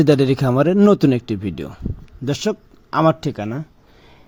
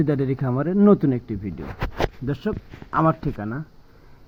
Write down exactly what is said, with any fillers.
Dairy খামারের নতুন একটি ভিডিও। দর্শক, আমার ঠিকানা